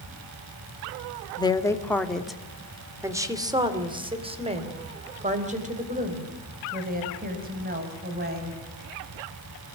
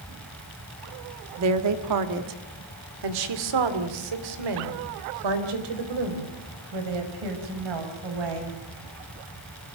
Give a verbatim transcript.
There they parted, and she saw these six men plunge into the gloom where they appeared to melt away.